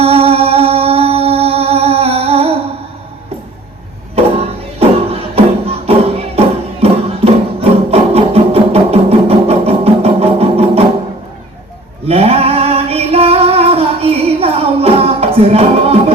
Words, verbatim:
La ilaha illallah.